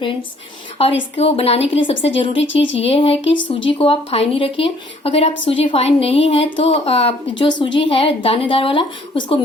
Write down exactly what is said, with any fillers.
Friends. और इसको बनाने के लिए सबसे जरूरी चीज ये है कि सूजी को आप फाइन ही रखिए। अगर आप सूजी फाइन नहीं है तो जो सूजी है दानेदार वाला उसको